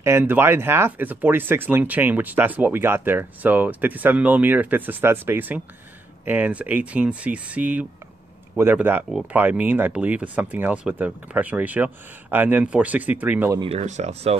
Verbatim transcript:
And divided in half is a forty-six link chain, which that's what we got there. So it's fifty-seven millimeter, it fits the stud spacing. And it's eighteen C C, whatever that will probably mean. I believe it's something else with the compression ratio. And then for sixty-three millimeter or so. So